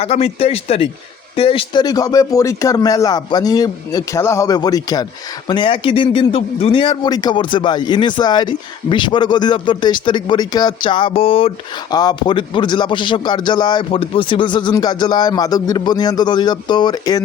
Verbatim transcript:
আগামী তেইশ তারিখ তেইশ তারিখ হবে পরীক্ষার মেলা, মানে খেলা হবে পরীক্ষার, মানে একই দিন কিন্তু দুনিয়ার পরীক্ষা পড়ছে ভাই। ইনএসআই বিস্ফোরক অধিদপ্তর তেইশ তারিখ পরীক্ষা, চা বোর্ড, ফরিদপুর জেলা প্রশাসক কার্যালয়, ফরিদপুর সিভিল সার্জন কার্যালয়, মাদক দ্রব্য নিয়ন্ত্রণ অধিদপ্তর, এন